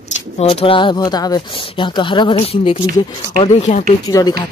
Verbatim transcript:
और थोड़ा बहुत आप यहाँ का हरा भरा सीन देख लीजिए। और देखिए यहाँ पे एक चीज और दिखाता